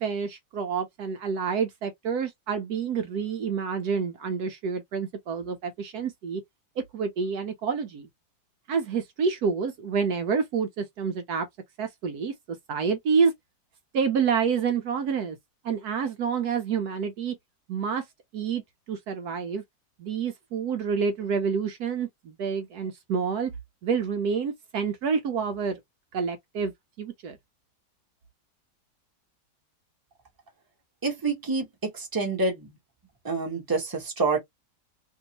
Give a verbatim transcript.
fish, crops, and allied sectors are being reimagined under shared principles of efficiency, equity, and ecology. As history shows, whenever food systems adapt successfully, societies stabilize and progress. And as long as humanity must eat to survive, these food related revolutions, big and small, will remain central to our collective future. If we keep extended um, this historic